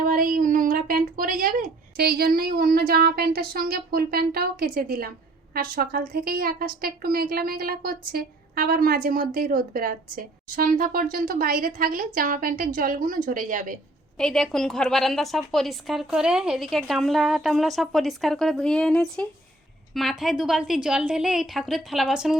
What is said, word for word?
আবার এই নোংরা প্যান্ট পরে যাবে, সেই জন্যই অন্য জামা প্যান্টের সঙ্গে ফুল প্যান্টটাও কেচে দিলাম। আর সকাল থেকেই আকাশটা একটু মেঘলা মেঘলা করছে, আবার মাঝে মধ্যেই রোদ বেরাচ্ছে। সন্ধ্যা পর্যন্ত বাইরে থাকলে জামা প্যান্টের জলগুলো ঝরে যাবে। এই দেখুন ঘর বারান্দা সব পরিষ্কার করে, এদিকে গামলা টামলা সব পরিষ্কার করে ধুয়ে এনেছি। মাথায় দু বালতি জল ঢেলে এই ঠাকুরের থালা বাসন